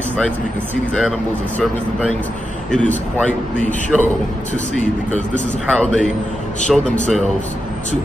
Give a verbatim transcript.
sites, we can see these animals and service and things. It is quite the show to see, because this is how they show themselves